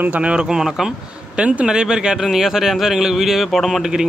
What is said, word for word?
அனைவருக்கும் வணக்கம். டென்த் நிறைய பேர் கேட்டிருந்தீங்க, சரி சார் எங்களுக்கு வீடியோவே போட மாட்டேங்கிறீங்க